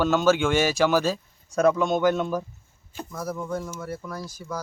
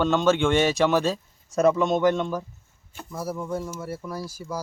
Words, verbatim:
आपण नंबर घेऊया याच्यामध्ये. सर आपला मोबाईल नंबर. माझा मोबाईल नंबर एकोणऐंशी बा